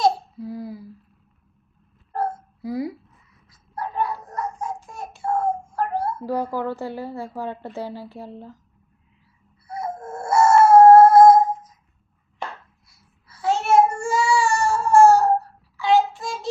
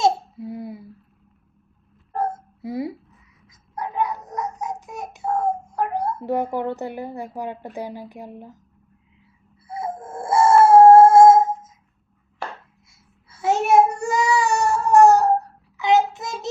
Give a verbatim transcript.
হুম দোয়া করো তাহলে, দেখো আর একটা দেয় নাকি আল্লাহ।